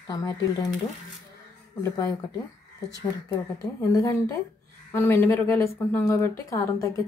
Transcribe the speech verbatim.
టమాటీలు రెండు, ఉల్లిపాయ ఒకటి, పచ్చిమిరపకాయ ఒకటి. ఎందుకంటే మనం ఎండుమిరపకాయలు వేసుకుంటున్నాం కాబట్టి కారం తగ్గి